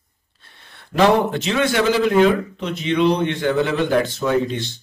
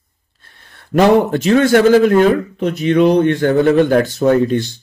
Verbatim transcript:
Now zero is available here, so zero is available, that's why it is